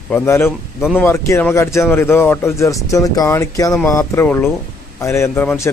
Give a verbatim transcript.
അപ്പോൾ എന്തായാലും ഇതൊന്ന് വർക്ക് ചെയ്യാൻ നമുക്ക് അടിച്ചാൽ മതി. ഇത് ഓട്ടോ ജസ്റ്റ് ഒന്ന് കാണിക്കാമെന്ന് മാത്രമേ ഉള്ളൂ. അതിന് യന്ത്രമനുഷ്യൻ